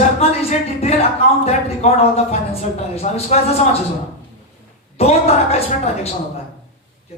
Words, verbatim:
Journal is a detail account that record all the financial transaction. इसको ऐसे समझिए, सुना, दो तरह का इसमें ट्रांजेक्शन होता है।